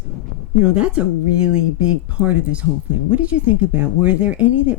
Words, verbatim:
You know, that's a really big part of this whole thing. What did you think about? Were there any that